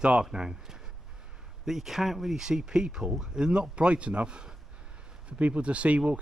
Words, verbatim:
dark now that you can't really see people. It's not bright enough for people to see walking